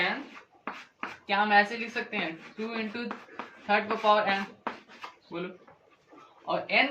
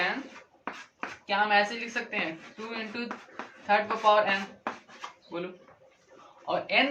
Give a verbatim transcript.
N, क्या हम ऐसे लिख सकते हैं two into third power N, बोलो। और एन